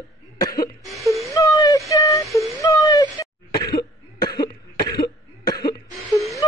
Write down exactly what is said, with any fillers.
No, I can't. No, I can't.